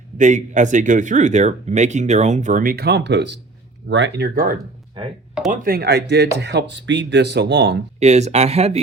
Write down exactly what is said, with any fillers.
they, as they go through, they're making their own vermicompost right in your garden. Okay. One thing I did to help speed this along is I had these